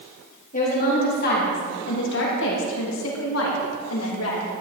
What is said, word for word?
There was a moment of silence, and his dark face turned a sickly white, and then red.